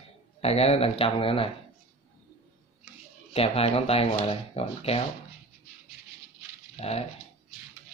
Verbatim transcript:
hai cái đằng trong nữa này, kẹp hai ngón tay ngoài này, các bạn kéo đấy.